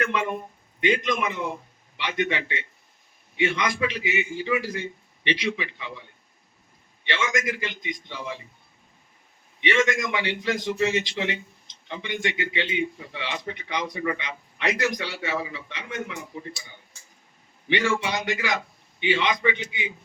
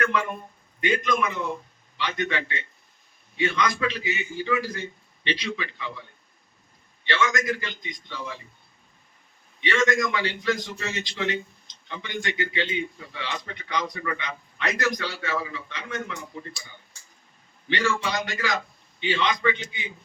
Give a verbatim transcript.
మనం దేంట్లో మనం బాధ్యత అంటే ఈ హాస్పిటల్కి ఎటువంటి ఎక్విప్మెంట్ కావాలి, ఎవరి దగ్గరికి వెళ్ళి తీసుకురావాలి, ఏ విధంగా మన ఇన్ఫ్లుయెన్స్ ఉపయోగించుకొని కంపెనీస్ దగ్గరికి వెళ్ళి హాస్పిటల్ కావాల్సినటువంటి ఐటమ్స్ ఎలా తేవాలని ఒక దాని మీద మనం పోటీ పడాలి. మీరు పలానా దగ్గర ఈ హాస్పిటల్కి